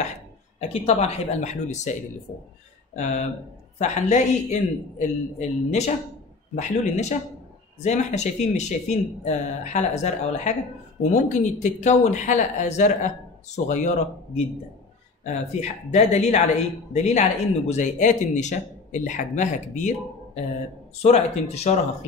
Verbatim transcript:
تحت اكيد طبعا هيبقى المحلول السائل اللي فوق. آه فهنلاقي ان النشا محلول النشا زي ما احنا شايفين مش شايفين آه حلقه زرقاء ولا حاجه، وممكن تتكون حلقه زرقاء صغيره جدا. آه في ده دليل على ايه؟ دليل على ان جزيئات النشا اللي حجمها كبير آه سرعه انتشارها